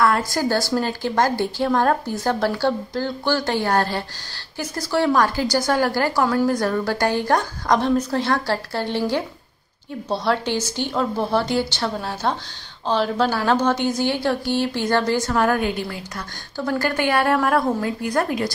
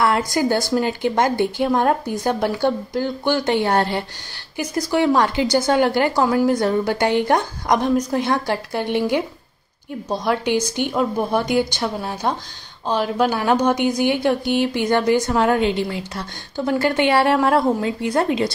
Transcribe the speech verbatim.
आठ से दस मिनट के बाद देखिए हमारा पिज़्ज़ा बनकर बिल्कुल तैयार है। किस किस को ये मार्केट जैसा लग रहा है कमेंट में ज़रूर बताइएगा। अब हम इसको यहाँ कट कर लेंगे। ये बहुत टेस्टी और बहुत ही अच्छा बना था और बनाना बहुत इजी है क्योंकि पिज़्ज़ा बेस हमारा रेडीमेड था। तो बनकर तैयार है हमारा होममेड पिज़्ज़ा। वीडियो